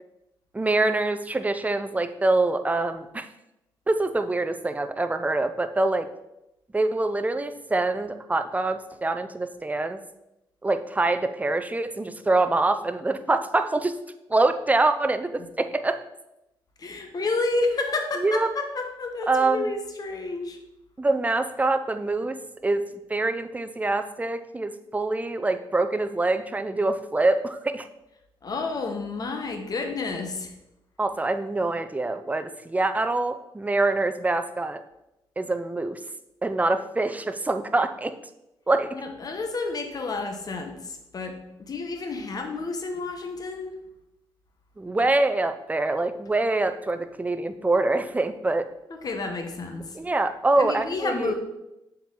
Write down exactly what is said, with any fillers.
Mariners traditions, like they'll, um, this is the weirdest thing I've ever heard of, but they'll like, they will literally send hot dogs down into the stands, like tied to parachutes, and just throw them off, and the hot dogs will just float down into the stands. Really? Yeah. That's um, really strange. The mascot, the moose, is very enthusiastic. He has fully like broken his leg trying to do a flip. Like, oh my goodness. Also, I have no idea why the Seattle Mariners mascot is a moose and not a fish of some kind. Like, that doesn't make a lot of sense. But do you even have moose in Washington? Way up there, like way up toward the Canadian border, I think. But okay, that makes sense. Yeah. Oh, I mean, actually, we have,